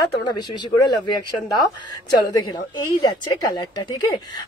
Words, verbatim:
তোমরা বেশি বেশি করে লাভ রিয়াকশন দাও। চলো দেখে নাও, এই যাচ্ছে কালারটা, ঠিক আছে।